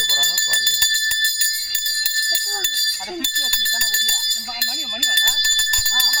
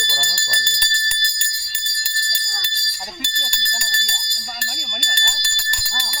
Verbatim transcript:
போறாங்க பாருங்க. அத பிச்சி வச்சிட்டானே வெடியா. மணி மணி வாங்க. ஆமா